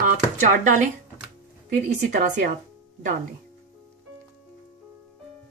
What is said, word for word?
आप चाट डालें, फिर इसी तरह से आप डाल लें।